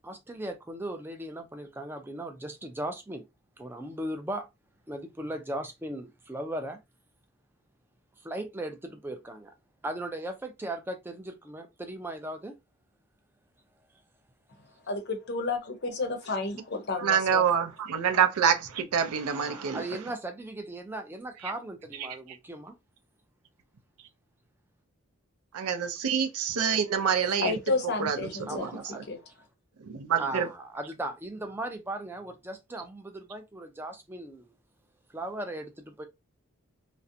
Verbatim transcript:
ஆஸ்திரேலியாவுக்கு வந்து ஒரு லேடி என்ன பண்ணியிருக்காங்க அப்படின்னா, ஒரு ஜஸ்ட் ஜாஸ்மின், ஒரு ஐம்பது ரூபா மதிப்புள்ள ஜாஸ்மின் ஃப்ளவரை ஃப்ளைட்டில் எடுத்துகிட்டு போயிருக்காங்க. அதனோட எஃபெக்ட் யாருக்காவது தெரிஞ்சிருக்குமே, தெரியுமா ஏதாவது? அதுக்கு டூ லேக் ருபீஸ் ஏதோ ஃபைன் போட்டாங்க. நாங்க ஒன் அண்ட் ஹாஃப் லேக்ஸ் கிட்ட அப்படின்ற மாதிரி கேள்வி. அது என்ன சர்டிஃபிகேட், என்ன என்ன காரணம் தெரியுமா? அது முக்கியமா அங்க அந்த சீட்ஸ் இந்த மாதிரி எல்லாம் எடுத்து போக கூடாதுன்னு சொல்றாங்க. அதுதான் இந்த மாதிரி பாருங்க, ஒரு ஜஸ்ட் ஐம்பது ரூபாய்க்கு ஒரு ஜாஸ்மின் ஃப்ளவரை எடுத்துட்டு போய்